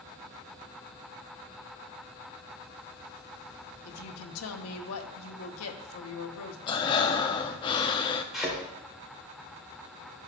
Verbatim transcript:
If you can tell me what you will get for your birthday.